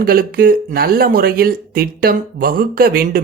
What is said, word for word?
உங்களுக்கு நல்ல முறையில் திட்டம் வகுக்க வேண்டும்